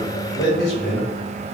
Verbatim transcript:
Let this be